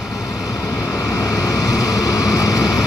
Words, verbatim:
(no speech)